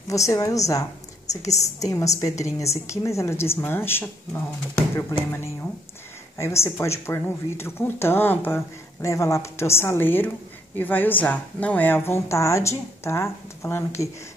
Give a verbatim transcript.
você vai usar. Isso aqui tem umas pedrinhas aqui, mas ela desmancha, não, não tem problema nenhum. Aí você pode pôr num vidro com tampa, leva lá pro teu saleiro e vai usar. Não é à vontade, tá? Tô falando que